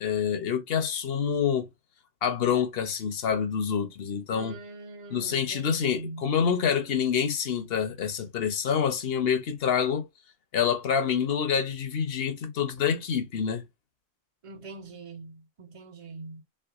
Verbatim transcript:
É, eu que assumo a bronca, assim, sabe, dos outros. Então, no Hum, sentido assim, entendi. como eu não quero que ninguém sinta essa pressão, assim, eu meio que trago ela pra mim no lugar de dividir entre todos da equipe, né? Entendi, entendi.